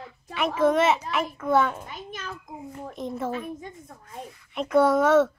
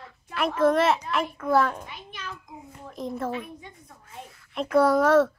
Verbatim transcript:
Anh Cường ơi, anh Cường đánh nhau cùng một im thôi. Anh rất giỏi. Anh Cường ơi,